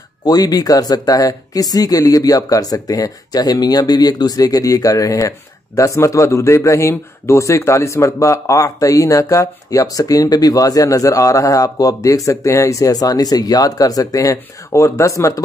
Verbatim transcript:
कोई भी कर सकता है, किसी के लिए भी आप कर सकते हैं, चाहे मियाँ बीवी एक दूसरे के लिए कर रहे हैं। दस मरतबा दुरूद इब्राहिम, दो सौ इकतालीस मरतबा आतईनाका, ये आप स्क्रीन पे भी वाज़िह नजर आ रहा है आपको, आप देख सकते हैं, इसे आसानी से याद कर सकते हैं। और दस मरतबा